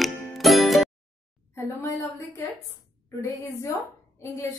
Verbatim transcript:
Hello my lovely kids, today is your English